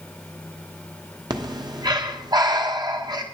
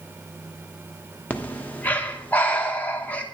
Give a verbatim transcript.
(no speech)